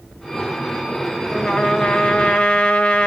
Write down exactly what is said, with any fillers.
(no speech)